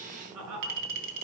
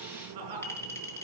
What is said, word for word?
(no speech)